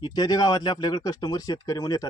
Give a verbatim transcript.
इत्यादी गावातले आपल्याकडे कस्टमर शेतकरी म्हणून येतात.